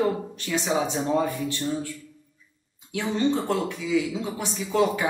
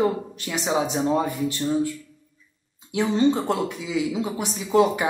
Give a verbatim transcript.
Eu tinha, sei lá, dezenove, vinte anos, e eu nunca coloquei, nunca consegui colocar